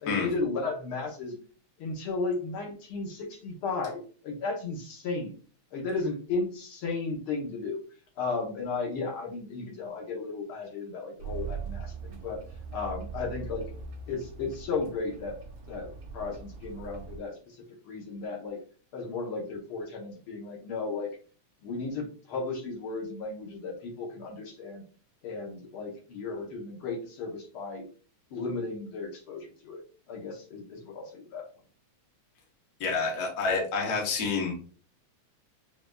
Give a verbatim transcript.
Like mm. they just went out to masses until like nineteen sixty-five. Like that's insane. Like that is an insane thing to do. Um, and I, yeah, I mean, you can tell I get a little agitated about like the whole that mass thing, but um, I think like it's it's so great that that Protestants came around for that specific reason. That like as one of like their four tenets being like, no, like we need to publish these words in languages that people can understand, and like you're doing a great disservice by limiting their exposure to it, I guess is, is what I'll say to that point. Yeah, I I have seen